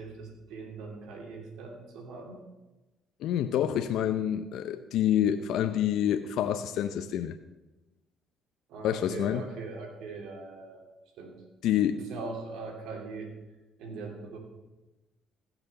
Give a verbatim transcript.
Hilft es denen dann, K I-Experten zu haben? Hm, doch, ich meine, äh, die vor allem die Fahrassistenzsysteme. Ah, Weißt du, was ich okay, meine? okay, okay, ja, ja, ja, stimmt. Gibt's Die ja auch, äh, K I in deren Produkten.